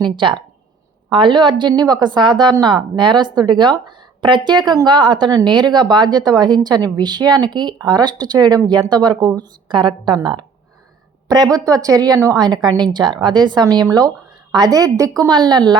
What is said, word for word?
ప్రశ్నించారు. అల్లు అర్జున్ని ఒక సాధారణ నేరస్తుడిగా, ప్రత్యేకంగా అతను నేరుగా బాధ్యత వహించని విషయానికి అరెస్టు చేయడం ఎంతవరకు కరెక్ట్ అన్నారు. ప్రభుత్వ చర్యను ఆయన ఖండించారు. అదే సమయంలో అదే దిక్కుమాలిన